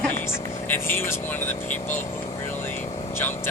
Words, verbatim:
piece, and he was one of the people who really jumped